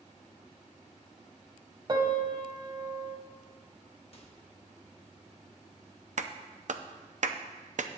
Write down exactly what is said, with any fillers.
(no speech)